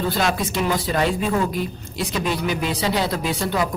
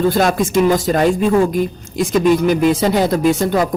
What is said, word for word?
दूसरा आपकी skin moisturise भी होगी। इसके बीच में बेसन है, तो बेसन तो आपको